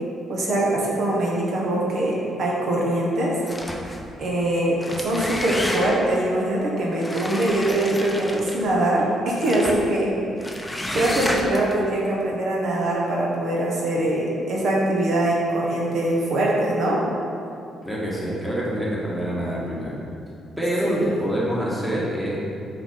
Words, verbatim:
o sea, así como me indican que hay corrientes, eh, son súper fuertes. Imagínate que me tumbe y yo no sé nadar, así que creo que creo que tendría que aprender a nadar para poder hacer eh, esa actividad en corriente fuerte, ¿no? Creo que sí, creo que tendría que aprender a nadar primero. Pero lo que podemos hacer es